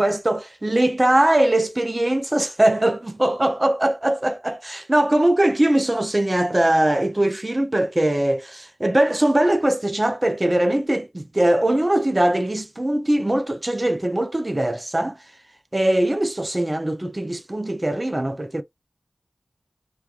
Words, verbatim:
questo, l'età e l'esperienza servono. No, comunque anch'io mi sono segnata i tuoi film perché sono belle queste chat perché veramente eh, ognuno ti dà degli spunti, molto, c'è gente molto diversa e io mi sto segnando tutti gli spunti che arrivano perché